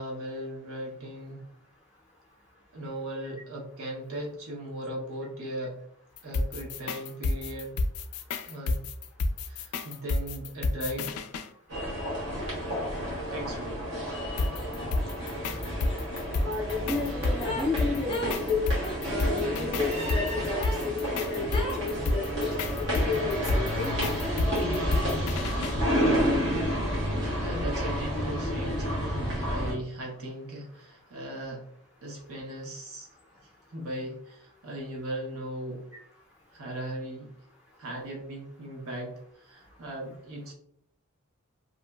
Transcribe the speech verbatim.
A well-written novel uh, can touch you more about a, a certain period uh, than a dry textbook. Uh, definitely, I have been reading a book uh, lately that felt that significantly changed the way I feel about something. Uh, that's a deep feat. I, I think uh, Spanish by uh, Yuval Noah Harari had a big impact. Uh, it's